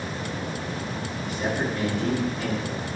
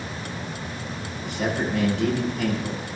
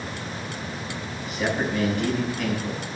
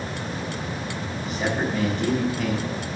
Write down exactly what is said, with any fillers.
This effort may indeed be painful.